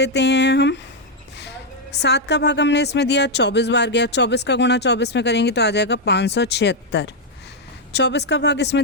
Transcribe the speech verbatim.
लेते हैं हम। सात का भाग हमने इसमें दिया, चौबीस बार गया, चौबीस का गुणा चौबीस में करेंगे तो आ जाएगा पाँच सौ छिहत्तर। चौबीस का भाग इसमें